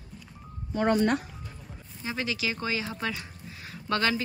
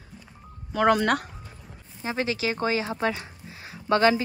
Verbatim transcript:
मोरम ना। यहाँ पे देखिए कोई यहाँ पर बागान भी